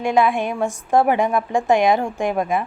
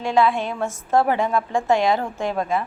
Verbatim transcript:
आहे. मस्त भडंग आपलं तयार होतंय बघा.